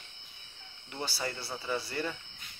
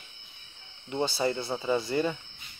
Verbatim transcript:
duas saídas na traseira,